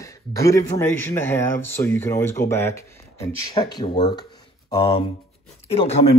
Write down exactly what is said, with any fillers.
Good information to have, so you can always go back and check your work. Um, it'll come in